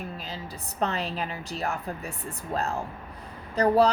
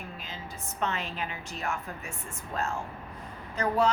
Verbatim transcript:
and spying energy off of this as well. They're